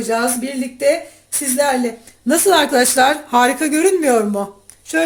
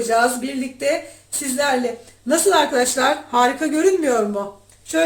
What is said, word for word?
yapacağız birlikte sizlerle. Nasıl arkadaşlar? Harika görünmüyor mu?